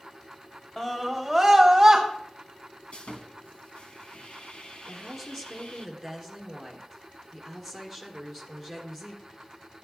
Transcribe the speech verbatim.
Oh! The house was painted in the dazzling white. The outside shutters or jalousies